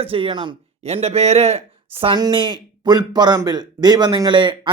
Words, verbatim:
ചെയ്യണം. എൻ്റെ പേര് സണ്ണി പുൽപ്പറമ്പിൽ. ദൈവം നിങ്ങളെ